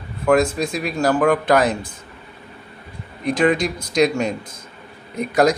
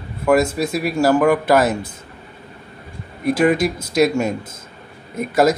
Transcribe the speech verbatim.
for a specific number of times. Iterative statements. A collection